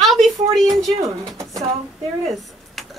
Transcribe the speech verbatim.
I'll be forty in June, so there it is.